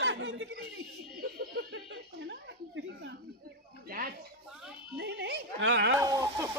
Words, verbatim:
नहीं नहीं